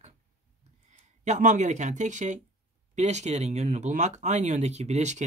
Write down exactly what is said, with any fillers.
Yapmam gereken tek şey bileşkelerin yönünü bulmak. Aynı yöndeki bileşkeleri